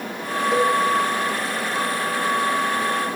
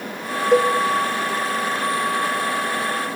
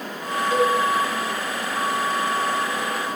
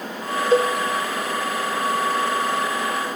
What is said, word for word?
(no speech)